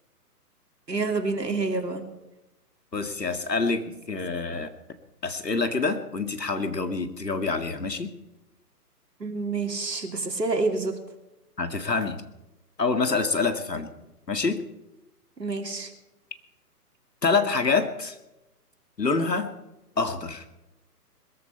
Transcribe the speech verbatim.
يلا بينا، ايه هي بقى؟ بصي هسألك آه، أسئلة كده وانتي تحاولي تجاوبي تجاوبي عليها، ماشي؟ ماشي، بس اسئله ايه بالظبط؟ هتفهمي. أول ما أسأل السؤال هتفهمي. ماشي؟ ماشي. ثلاث حاجات لونها أخضر.